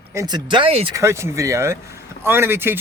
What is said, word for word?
In today's coaching video, I'm going to be teaching